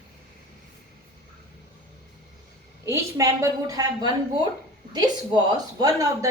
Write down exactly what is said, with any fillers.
Each member would have one vote. This was one of the